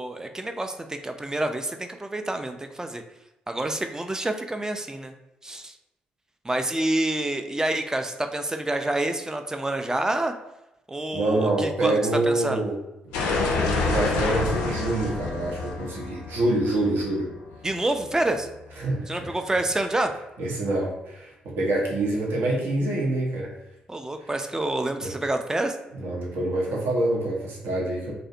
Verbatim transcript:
É que negócio, né? Tem que, a primeira vez você tem que aproveitar mesmo, tem que fazer. Agora a segunda você já fica meio assim, né? Mas e, e aí, cara, você tá pensando em viajar esse final de semana já? Não, Ou não, que, eu quando que você tá pensando? pego. Eu pego pra férias em julho, cara. Eu acho que eu vou conseguir. Julho, julho, julho. De novo, férias? Você não pegou férias esse ano já? Esse não. Vou pegar quinze e vou ter mais quinze ainda, hein, cara. Ô, louco, parece que eu lembro de você ter pegado férias. Não, depois não vai ficar falando pra cidade aí que eu